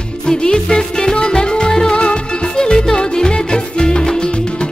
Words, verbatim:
Si dices que no me muero, cielito, dime que sí.